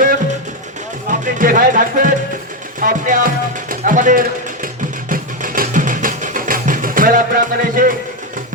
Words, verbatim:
আপনি যেখানে থাকবেন আপনি আমাদের মেলা প্রাঙ্গণে এসে